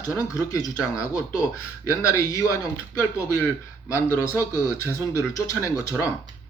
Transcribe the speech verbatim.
저는 그렇게 주장하고, 또 옛날에 이완용 특별법을 만들어서 그 자손들을 쫓아낸 것처럼